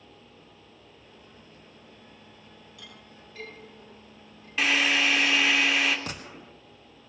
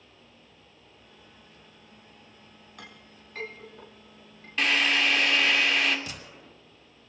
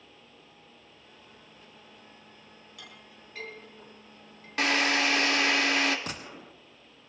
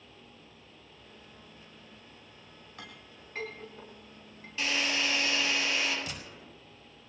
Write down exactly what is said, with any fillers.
(no speech)